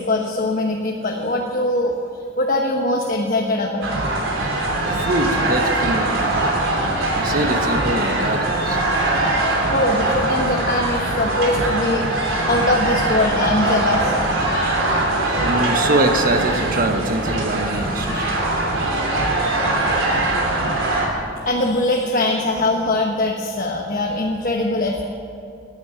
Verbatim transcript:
for so many people. What you what are you most excited about? Food, basically. You said it's important in others. Oh, the food in Japan is supposed to be out of this world. I'm jealous. I'm so excited to try authentic ramen and sushi. And the bullet trains, I have heard that uh, they are incredible.